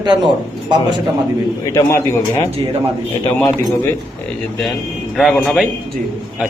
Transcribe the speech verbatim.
এটা নর বাম পাশেটা মাদি ভাই, এটা মাদি হবে। হ্যাঁ জি এটা মাদি, এটা মাদি হবে। এই যে দেন ড্রাগন। হ্যাঁ ভাই জি। আচ্ছা।